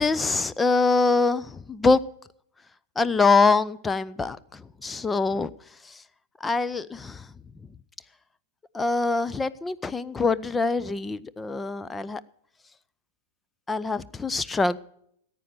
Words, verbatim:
this uh, book a long time back. So I'll uh, let me think. What did I read? Uh, I'll ha- I'll have to struggle.